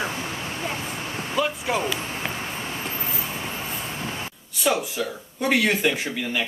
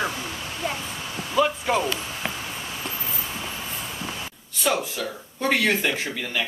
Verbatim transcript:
Yes. Let's go. So, sir, who do you think should be the next